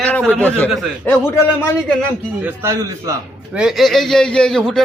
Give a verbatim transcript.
হোটেলের মালিকের নাম কি? তাজুল ইসলাম। এই যে এই যে হোটেল